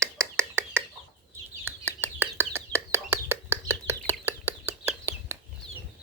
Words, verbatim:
(no speech)